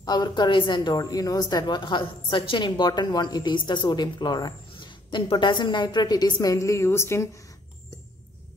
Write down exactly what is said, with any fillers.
our curries and all. You know that what, such an important one it is, the sodium chloride. Then potassium nitrate, it is mainly used in